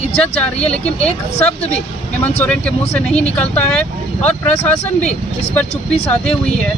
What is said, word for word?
इज्जत जा रही है, लेकिन एक शब्द भी हेमंत सोरेन के मुंह से नहीं निकलता है और प्रशासन भी इस पर चुप्पी साधे हुई है।